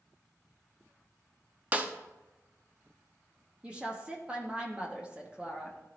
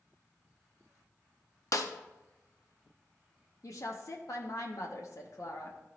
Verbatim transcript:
"You shall sit by my mother," said Clara.